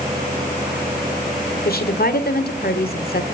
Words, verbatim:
But she divided them into parties and set